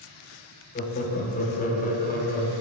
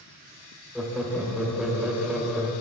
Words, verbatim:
(no speech)